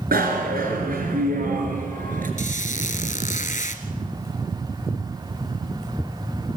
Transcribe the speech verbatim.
(no speech)